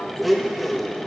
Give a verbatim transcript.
Thank you.